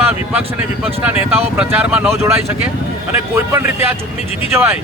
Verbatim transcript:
વિપક્ષ અને વિપક્ષના નેતાઓ પ્રચારમાં ન જોડાઈ શકે અને કોઈ પણ રીતે આ ચૂંટણી જીતી જવાય